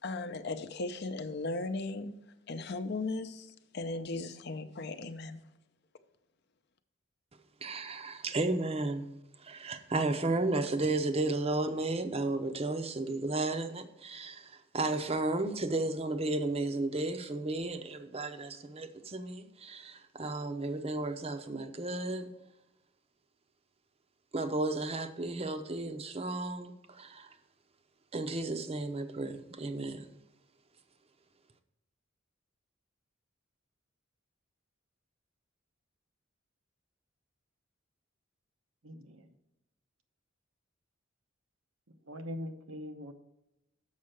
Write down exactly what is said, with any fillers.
um, in education and learning and humbleness. And in Jesus' name we pray, amen. Amen. I affirm that today is the day the Lord made. I will rejoice and be glad in it. I affirm today is going to be an amazing day for me and everybody that's connected to me. Um, everything works out for my good. My boys are happy, healthy, and strong. In Jesus' name I pray. Amen. Amen. Good morning, Nikki.